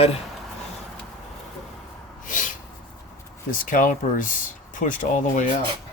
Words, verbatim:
This caliper is pushed all the way out.